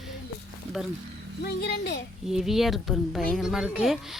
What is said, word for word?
பாருங்க ஹெவியாக இருக்குது பாருங்க, பயங்கரமாக இருக்குது.